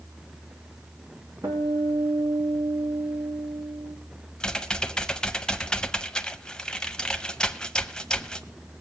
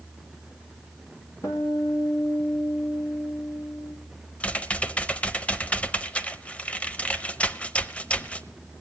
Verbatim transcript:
(no speech)